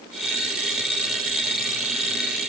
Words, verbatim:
(no speech)